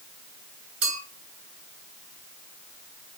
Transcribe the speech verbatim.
(no speech)